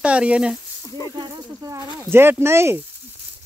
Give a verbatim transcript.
आ रही है ना जेठ नहीं